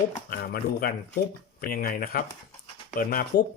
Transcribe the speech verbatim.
ปุ๊บอ่ามาดูกันปุ๊บเป็นยังไงนะครับเปิดมาปุ๊บ